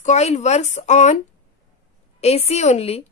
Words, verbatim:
coil works on A C only,